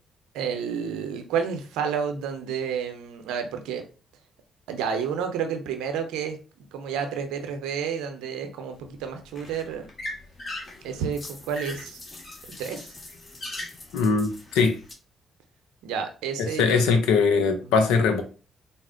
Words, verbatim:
El, ¿cuál es el Fallout donde... mm, A ver, porque ya hay uno, creo que el primero que es como ya tres D, tres D, y donde es como un poquito más shooter. ¿Ese cuál es? ¿El tres? Mm, sí, Ya, ese ese... es el que pasa y remo.